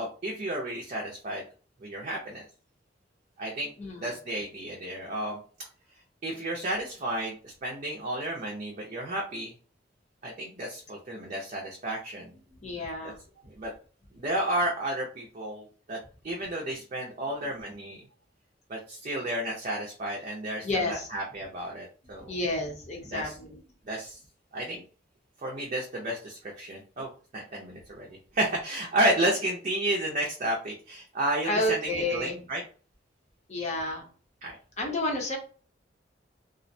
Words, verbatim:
if you are really satisfied with your happiness. I think Mm. that's the idea there. Um, if you're satisfied spending all your money but you're happy, I think that's fulfillment, that's satisfaction. Yeah. That's but there are other people that even though they spend all their money, but still they're not satisfied and they're still not Yes. happy about it. So Yes, that's exactly. that's I think for me that's the best description. Oh, it's not ten minutes already. All right, let's continue the next topic. Uh, you'll be sending me the link, Okay. right? Yeah. All right. I'm the one who said